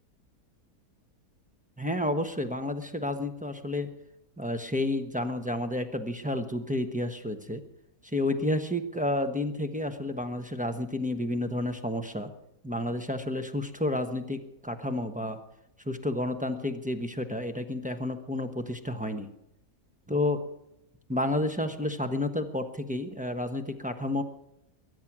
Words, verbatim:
হ্যাঁ, অবশ্যই বাংলাদেশের রাজনীতি তো আসলে আহ, সেই জানো যে আমাদের একটা বিশাল যুদ্ধের ইতিহাস রয়েছে। সেই ঐতিহাসিক আহ, দিন থেকে আসলে বাংলাদেশের রাজনীতি নিয়ে বিভিন্ন ধরনের সমস্যা। বাংলাদেশে আসলে সুষ্ঠু রাজনৈতিক কাঠামো বা সুষ্ঠু গণতান্ত্রিক যে বিষয়টা, এটা কিন্তু এখনো পুনঃপ্রতিষ্ঠা হয়নি। তো বাংলাদেশে আসলে স্বাধীনতার পর থেকেই আহ, রাজনৈতিক কাঠামো